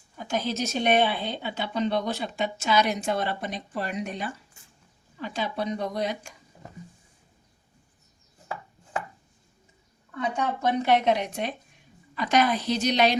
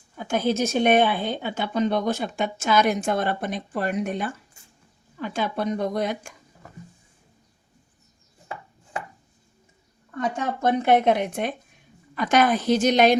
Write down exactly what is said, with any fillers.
आता ही जी शिलाई आहे, आता आपण बघू शकतात चार इंचावर आपण एक पॉइंट दिला. आता आपण बघूयात. आता आपण काय करायचं आहे, आता ही जी लाईन